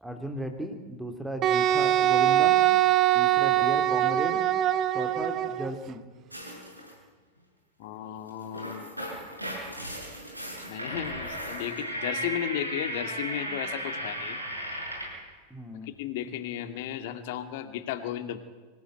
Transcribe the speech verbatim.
अर्जुन रेड्डी, दूसरा गीता गोविंदम, तीसरा dear comrade, चौथा जर्सी। मैंने देखी जर्सी, मैंने देखी है। जर्सी में तो ऐसा कुछ है नहीं, बाकी टीम देखी नहीं है। मैं जाना चाहूँगा गीता गोविंदम।